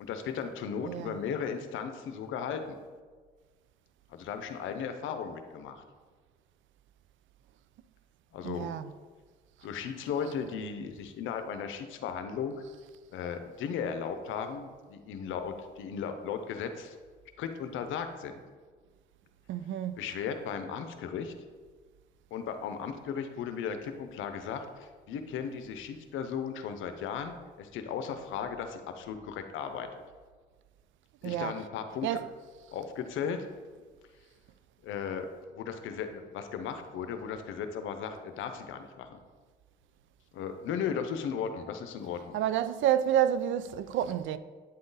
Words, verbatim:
Und das wird dann zur Not ja. über mehrere Instanzen so gehalten. Also da habe ich schon eigene Erfahrungen mitgemacht. Also ja. so Schiedsleute, die sich innerhalb einer Schiedsverhandlung äh, Dinge erlaubt haben, die ihnen laut, die ihnen laut, laut Gesetz strikt untersagt sind. Mhm. Beschwert beim Amtsgericht. Und am Amtsgericht wurde mir dann klipp und klar gesagt, wir kennen diese Schiedsperson schon seit Jahren. Es steht außer Frage, dass sie absolut korrekt arbeitet. Ich ja. dann ein paar Punkte ja. aufgezählt, äh, wo das Gesetz, was gemacht wurde, wo das Gesetz aber sagt, er darf sie gar nicht machen. Äh, nö, nö, das ist in Ordnung, das ist in Ordnung. Aber das ist ja jetzt wieder so dieses Gruppending.